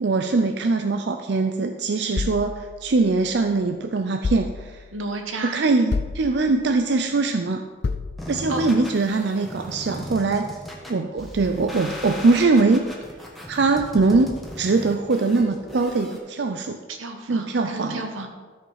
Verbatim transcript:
我是没看到什么好片子，即使说去年上映的一部动画片，哪吒，我看了一，对，我问你到底在说什么，而且我也没觉得他哪里搞笑。后来我我对我我我不认为他能值得获得那么高的一个票数，票房，票房。票房